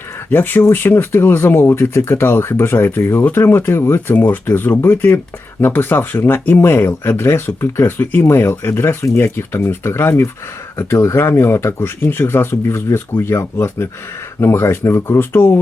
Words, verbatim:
Якщо ви ще не встигли замовити цей каталог і бажаєте його отримати, ви це можете зробити, написавши на імейл-адресу, підкреслю, імейл-адресу, ніяких там інстаграмів, телеграмів, а також інших засобів зв'язку я, власне, намагаюся не використовувати.